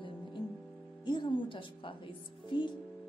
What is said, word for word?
in ihrer Muttersprache ist viel